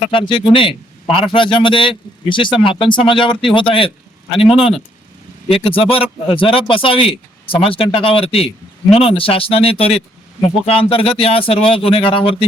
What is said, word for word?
प्रकारचे गुन्हे महाराष्ट्र राज्यामध्ये विशेषतः मातंग समाजावरती होत आहेत आणि म्हणून एक जबर जरब बसावी समाजकंटकावरती, म्हणून शासनाने त्वरित मोफका अंतर्गत या सर्व गुन्हेगारांवरती